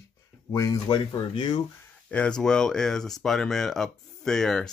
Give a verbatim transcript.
wings waiting for review, as well as a Spider-Man up there.